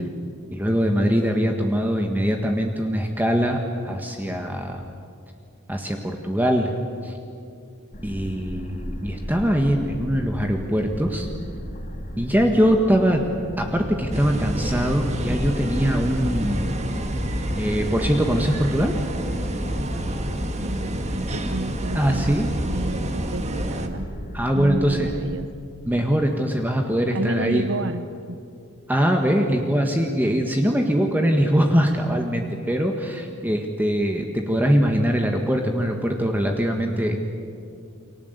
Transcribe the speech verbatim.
y luego de Madrid había tomado inmediatamente una escala hacia, hacia Portugal. Y, y estaba ahí en, en uno de los aeropuertos y ya yo estaba, aparte que estaba cansado, ya yo tenía un... Eh, por cierto, ¿conoces Portugal? Ah, sí. Ah, bueno, entonces, mejor entonces vas a poder estar ahí. Ah, ve, Lisboa, sí, eh, si no me equivoco era en Lisboa cabalmente, pero este, te podrás imaginar el aeropuerto, es un aeropuerto relativamente